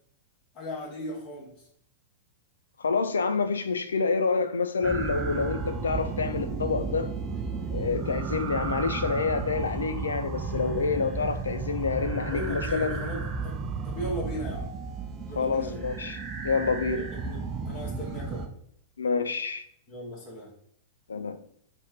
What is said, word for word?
حاجة عادية خالص. خلاص يا عم مفيش مشكلة، ايه رأيك مثلا لو لو انت بتعرف تعمل الطبق ده آه، تعزمني يعني، معلش انا ايه هتقل عليك يعني، بس لو ايه لو تعرف تعزمني ارن طب عليك انت طب مثلا. خلاص، طب, طب يلا بينا يا عم. يلا بينا خلاص بينا. ماشي، يلا بينا. انا هستناك اهو. ماشي. يلا سلام. سلام.